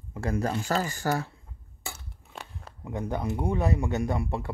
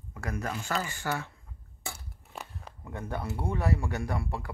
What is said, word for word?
maganda ang sarsa, maganda ang gulay, maganda ang pagka